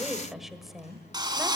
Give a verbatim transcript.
bridge, I should say. That's